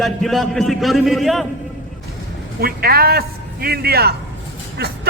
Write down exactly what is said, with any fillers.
that democracy go to media. We ask India to stop